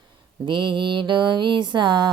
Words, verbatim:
देईल विसा